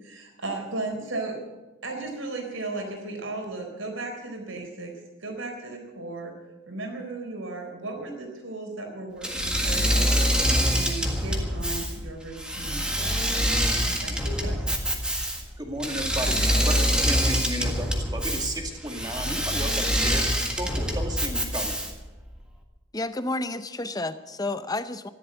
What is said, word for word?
Uh, Glenn, so I just really feel like if we all look, go back to the basics, go back to the core, remember who you are, what were the tools that were working for you, and get on your routine. Good morning, everybody. It is six twenty-nine. Yeah, good morning. It's Trisha. So I just want